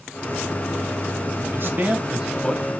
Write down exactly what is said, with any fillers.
Stamp is put.